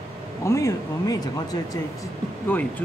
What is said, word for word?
我们有，我们也讲过这这这若以